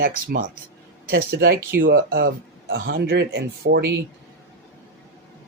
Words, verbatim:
next month. Tested I Q of one hundred forty